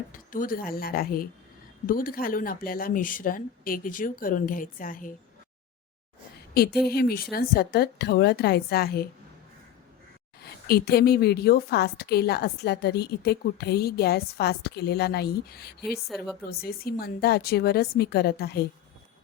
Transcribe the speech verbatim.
दूध घालणार आहे. दूध घालून आपल्याला मिश्रण एकजीव करून घ्यायचं आहे. इथे हे मिश्रण सतत ढवळत राहायचं आहे. इथे मी व्हिडिओ फास्ट केला असला तरी इथे कुठेही गॅस फास्ट केलेला नाही. हे सर्व प्रोसेस ही मंद आचेवरच मी करत आहे.